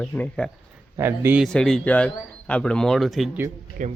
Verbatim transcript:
ને કા દી સડી ગયો આપણે મોડું થઈ ગયું કેમ